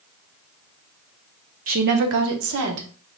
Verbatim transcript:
She never got it said.